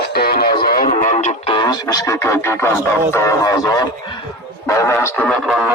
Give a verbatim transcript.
Nazar, Mam Cübdeyiz, Bişkek Erkek Antap'ta Nazar, Baynas telefonla